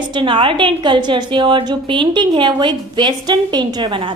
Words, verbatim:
Western art and culture से और जो पेंटिंग है वो एक वेस्टर्न पेंटर बनाता है।